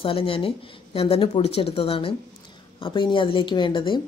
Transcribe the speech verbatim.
മസാല ഞാൻ ഞാൻ തന്നെ പൊടിച്ചെടുത്തതാണ്. അപ്പോൾ ഇനി അതിലേക്ക് വേണ്ടത്